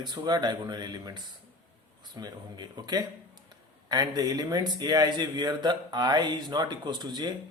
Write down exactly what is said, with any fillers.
Six होगा, diagonal elements उसमें होंगे। Okay, and the elements A I J where the I is not equal to J